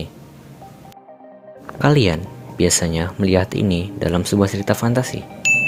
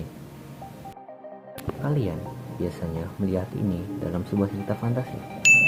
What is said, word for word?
Kalian biasanya melihat ini dalam sebuah cerita fantasi.